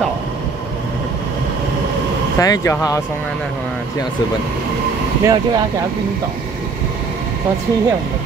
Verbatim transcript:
三月九号，松安那松安，七点十分。没有，就要给他冰斗，说欺骗我们。